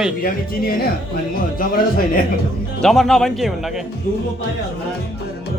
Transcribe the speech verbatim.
vitamin चिनी हैन अनि म जमरा त छैन जमरा नभए के हुन्न के